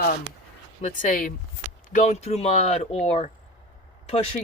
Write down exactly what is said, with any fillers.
um, let's say, going through mud or pushing